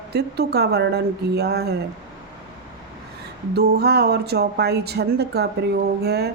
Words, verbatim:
व्यक्तित्व का वर्णन किया है। दोहा और चौपाई छंद का प्रयोग है।